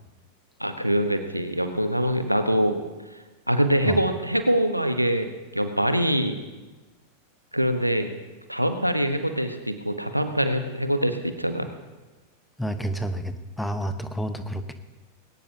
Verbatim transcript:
아 그랬지. 여권 사무실 나도 아 근데 어, 해고 해고가 이게 말이 그런데 다음 달이 해고될 수도 있고 다다음 달에 해고될 수도 있잖아. 아, 괜찮아. 괜- 아, 와, 또 그건 또 그렇게.